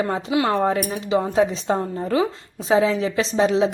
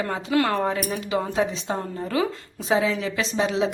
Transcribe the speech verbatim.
మాత్రం మా వారు ఏంటంటే దోమతెర ఇస్తూ ఉన్నారు. సరే అని చెప్పేసి బర్రెల